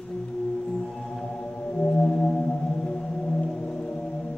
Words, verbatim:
(no speech)